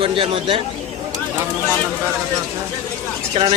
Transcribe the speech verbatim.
গঞ্জের মধ্যে দাম number number আছে